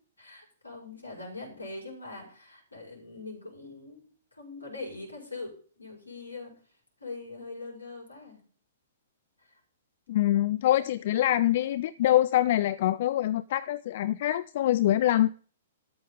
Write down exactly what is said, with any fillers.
Không, chả dám nhận thế nhưng mà, ờ, mình cũng không có để ý thật sự, nhiều khi, ơ, hơi hơi lơ ngơ quá à. Ừm, thôi chị cứ làm đi, biết đâu sau này lại có cơ hội hợp tác các dự án khác, xong rồi rủ em làm.